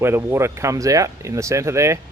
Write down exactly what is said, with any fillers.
where the water comes out in the centre there.